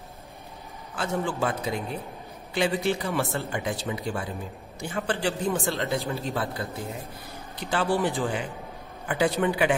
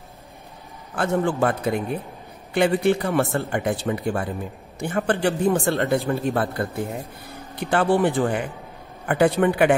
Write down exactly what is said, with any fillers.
आज हम लोग बात करेंगे क्लेविकल का मसल अटैचमेंट के बारे में। तो यहाँ पर जब भी मसल अटैचमेंट की बात करते हैं किताबों में जो है अटैचमेंट का